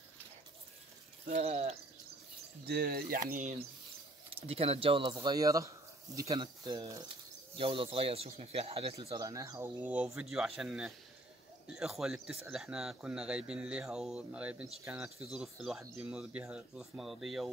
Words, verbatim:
ف دي يعني دي كانت جولة صغيرة، دي كانت جولة صغيرة شوفنا فيها الحاجات اللي زرعناها، وفيديو عشان الإخوة اللي بتسأل إحنا كنا غايبين ليه أو ما غايبينش، كانت في ظروف الواحد بيمر بيها، ظروف مرضية.